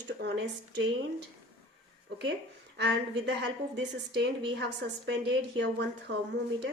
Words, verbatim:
on a stand. Okay, and with the help of this stand we have suspended here one thermometer.